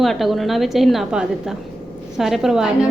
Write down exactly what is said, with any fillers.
ਆਟਾ ਗੁੰਨਣਾ ਵਿੱਚ ਹਿੰਨਾ ਪਾ ਦਿੱਤਾ ਸਾਰੇ ਪਰਿਵਾਰ ਨੂੰ